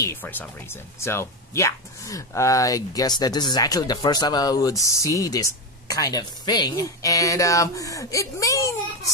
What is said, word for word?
for some reason. So yeah, uh, I guess that this is actually the first time I would see this kind of thing, and um, it may